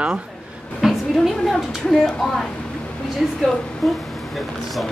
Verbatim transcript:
Now. Wait, so we don't even have to turn it on. We just go. Yep.